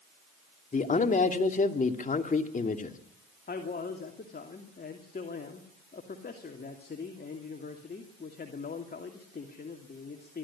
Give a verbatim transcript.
The unimaginative need concrete images. I was, at the time, and still am, a professor in that city and university, which had the melancholy distinction of being its theme.